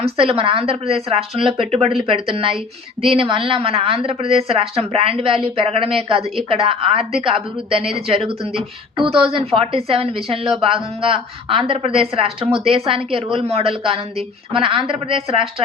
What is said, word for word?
సంస్థలు మన ఆంధ్రప్రదేశ్ రాష్ట్రంలో పెట్టుబడులు పెడుతున్నాయి. దీనివల్ల మన ఆంధ్రప్రదేశ్ రాష్ట్రం బ్రాండ్ వాల్యూ పెరగడమే కాదు, ఇక్కడ ఆర్థిక అభివృద్ధి అనేది జరుగుతుంది. టూ థౌజండ్ ఫార్టీ సెవెన్ విజన్లో భాగంగా ఆంధ్రప్రదేశ్ రాష్ట్రము దేశానికి రోల్ మోడల్ కానుంది. మన ఆంధ్రప్రదేశ్ రాష్ట్ర